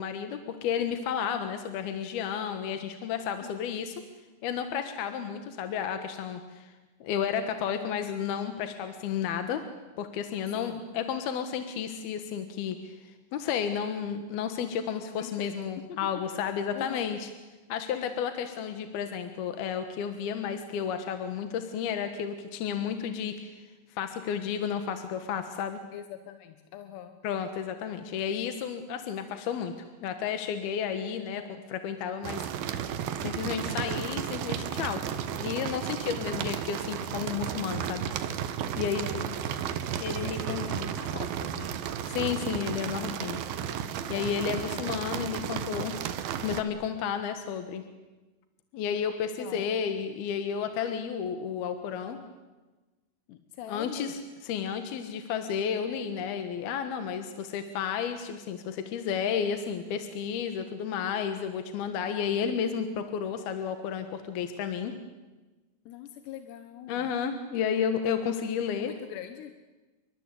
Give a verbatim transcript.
marido, porque ele me falava, né, sobre a religião e a gente conversava sobre isso. Eu não praticava muito, sabe, a questão... Eu era católica, mas não praticava, assim, nada, porque, assim, eu não... É como se eu não sentisse, assim, que... Não sei, não, não sentia como se fosse mesmo algo, sabe, exatamente. Acho que até pela questão de, por exemplo, é, o que eu via, mas que eu achava muito, assim, era aquilo que tinha muito de... Faço o que eu digo, não faço o que eu faço, sabe? Exatamente. Uhum. Pronto, exatamente. E aí isso, assim, me afastou muito. Eu até cheguei aí, né, frequentava, mas simplesmente saí e simplesmente tchau. E eu não sentia do mesmo jeito que eu sinto como muçulmano, sabe? E aí ele me contou. Sim, sim, ele é marroquino. E aí ele é muçulmano e me contou, começou a me contar, né, sobre. E aí eu pesquisei, e, e aí eu até li o, o Alcorão. Sério? Antes, sim, antes de fazer eu li, né, ele, ah, não, mas você faz, tipo assim, se você quiser, e assim, pesquisa, tudo mais, eu vou te mandar, e aí ele mesmo procurou, sabe, o Alcorão em português pra mim. Nossa, que legal. Aham, uhum. E aí eu, eu consegui ler. Muito grande?